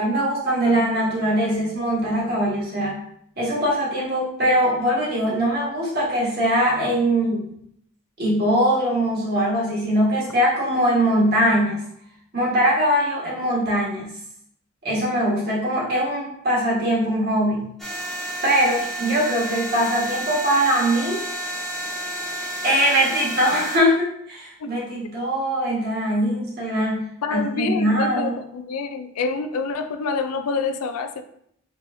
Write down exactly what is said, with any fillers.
A mí me gustan de la naturaleza, es montar a caballo, o sea, es un pasatiempo, pero vuelvo y digo, no me gusta que sea en hipódromos o algo así, sino que sea como en montañas. Montar a caballo en montañas, eso me gusta, es como, es un pasatiempo, un hobby. Pero yo creo que el pasatiempo para mí es Betito. Betito, entrar en Instagram, hacer También, nada. también, también. Es, un- es una forma de uno poder desahogarse.